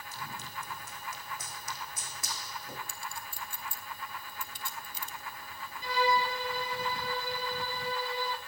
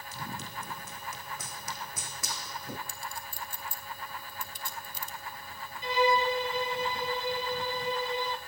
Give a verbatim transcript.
(no speech)